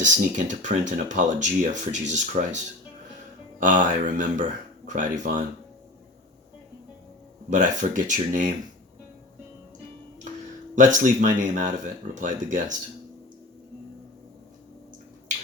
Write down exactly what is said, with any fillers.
to sneak into print an apologia for Jesus Christ. Ah, I remember, cried Ivan. But I forget your name. Let's leave my name out of it, replied the guest.